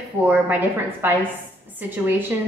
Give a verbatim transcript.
for my different spice situations.